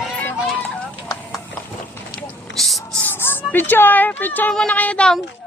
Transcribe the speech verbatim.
Picture! Picture muna kayo, Dam.